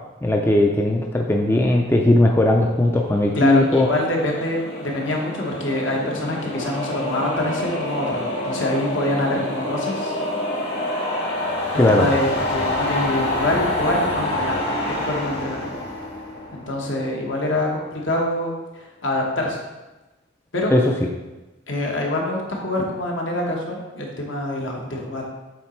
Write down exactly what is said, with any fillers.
en la que tienen que estar pendientes, ir mejorando juntos con el Claro, equipo. igual depende, dependía mucho porque hay personas que quizás no se lo tomaban tan en serio como otros. Entonces ahí podían haber como cosas. Claro. Vale, igual, igual, no, entonces igual era complicado adaptarse. Pero Eso sí. eh, igual me gusta jugar como de manera casual el tema de, la, de jugar